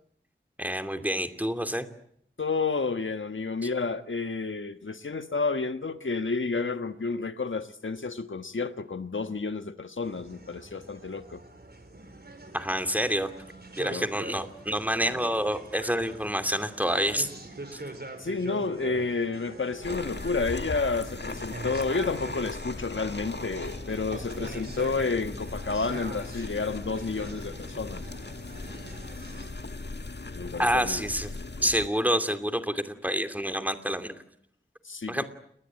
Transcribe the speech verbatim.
Eh, muy bien, ¿y tú, José? Todo bien, amigo. Mira, eh, recién estaba viendo que Lady Gaga rompió un récord de asistencia a su concierto con dos millones de personas. Me pareció bastante loco. Ajá, en serio. Dirás que no, no, no manejo esas informaciones todavía. Sí, no, eh, me pareció una locura. Ella se presentó, yo tampoco la escucho realmente, pero se presentó en Copacabana, en Brasil, llegaron dos millones de personas. Me pareció Ah, sí, muy... sí. Seguro, seguro, porque este país es muy amante de la música. Por Sí. ejemplo,